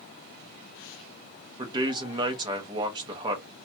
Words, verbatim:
For days and nights I have watched the hut.